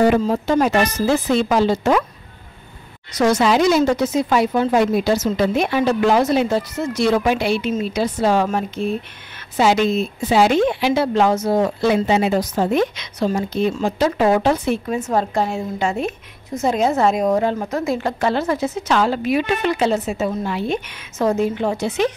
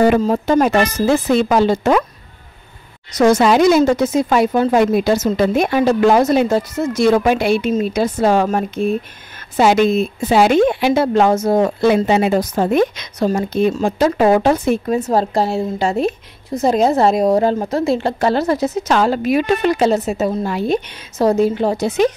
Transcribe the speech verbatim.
దూరం మొత్తం అయితే వస్తుంది సి పళ్ళుతో. సో శారీ లెంత్ వచ్చేసి ఫైవ్ పాయింట్ ఫైవ్ మీటర్స్ ఉంటుంది అండ్ బ్లౌజ్ లెంత్ వచ్చేసి జీరో పాయింట్ ఎయిటీ మీటర్స్ మనకి sari sari and blouse length అనేది వస్తుంది. సో మనకి మొత్తం టోటల్ సీక్వెన్స్ వర్క్ అనేది ఉంటుంది. చూసారు కదా శారీ ఓవరాల్ మొత్తం. దీంట్లో కలర్స్ వచ్చేసి చాలా బ్యూటిఫుల్ కలర్స్ అయితే ఉన్నాయి. సో దీంట్లో వచ్చేసి